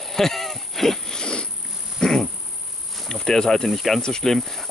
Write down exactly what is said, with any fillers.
Auf der Seite nicht ganz so schlimm.